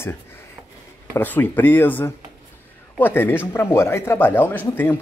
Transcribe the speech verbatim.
para sua empresa, ou até mesmo para morar e trabalhar ao mesmo tempo.